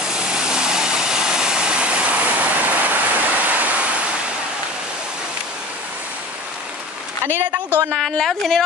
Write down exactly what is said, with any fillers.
อันนี้ได้ตั้งตัวนานแล้วทีนี้